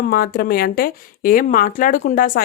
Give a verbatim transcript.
మాత్రమే, అంటే ఏం మాట్లాడకుండా